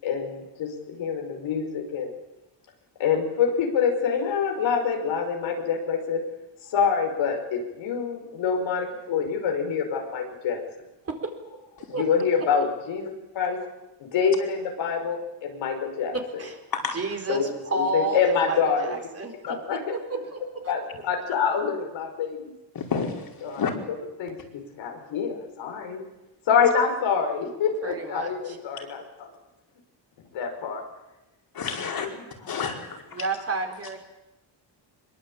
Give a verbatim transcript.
and just hearing the music. And and for people that say, ah, blase, blase, Michael Jackson, like I said, sorry, but if you know Monica Floyd, you're going to hear about Michael Jackson. You're going to hear about Jesus Christ, David in the Bible, and Michael Jackson. Jesus, so, Paul, and my daughter. My childhood and my babies. So I think it's got here. Sorry. Sorry, not sorry. Pretty much. Sorry, not sorry. That part. Y'all tired of hearing